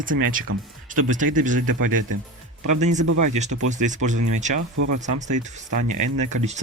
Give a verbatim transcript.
мячиком, чтобы быстрее добежать до палеты. Правда, не забывайте, что после использования мяча форвард сам стоит в стане энное количество